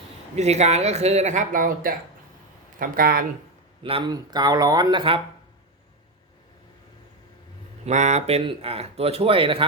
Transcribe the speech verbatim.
วิธีการก็คือนะครับเราจะทำการนำกาวร้อนนะครับมาเป็นอ่าตัวช่วยนะครับ